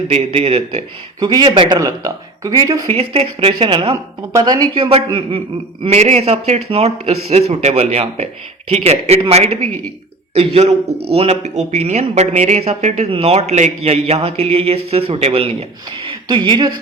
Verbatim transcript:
दे दे देते, क्योंकि ये बेटर लगता। क्योंकि ये जो फेस पे एक्सप्रेशन है ना, पता नहीं क्यों, बट मेरे हिसाब से इट्स नॉट सुटेबल यहाँ पे। ठीक है, it might be your own opinion, but मेरे हिसाब से इट इज नॉट लाइक यहाँ के लिए ये सुटेबल नहीं है। तो ये जो